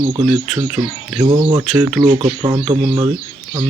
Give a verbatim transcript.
ఒక నిర్చంచం హిమవత్ చేతిలో ఒక ప్రాంతం ఉన్నది.